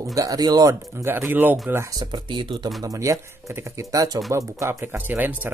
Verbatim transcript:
nggak reload, nggak relog lah seperti itu teman-teman ya. Ketika kita coba buka aplikasi lain secara